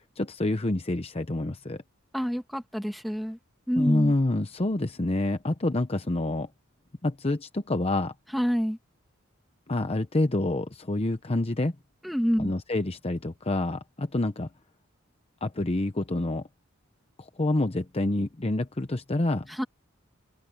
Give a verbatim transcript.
ちょっとそういう風に整理したいと思います。ああ、良かったです。ううーん。ん、そうですね。あとなんかその、ま、通知とかははい。まあ、ある程度そういう感じで、うんうん。あの、整理したりとか、あとなんか、アプリごとの、ここはもう絶対に連絡来るとしたらは